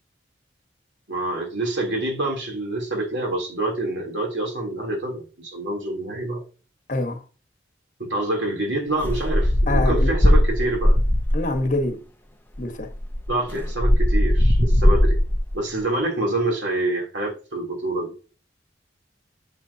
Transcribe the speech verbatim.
ما لسه الجديد بقى مش اللي لسه بيتلعب، بس دلوقتي دلوقتي اصلا الاهلي طلع صن داونز النهائي بقى. ايوه. انت قصدك الجديد؟ لا مش عارف، آه ممكن في حسابات كتير بقى. نعم الجديد بالفعل. لا في حسابات كتير لسه بدري، بس الزمالك ما اظنش هي- هياخد في البطولة دي.